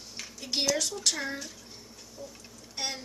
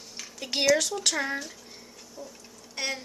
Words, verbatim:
the gears will turn, and